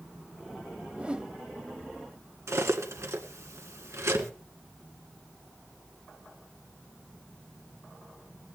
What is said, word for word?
(no speech)